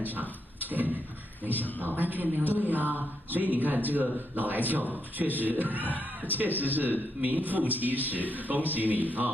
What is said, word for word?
场，对，没想到完全没有。对呀，所以你看这个老来俏，确实确实是名副其实，恭喜你啊！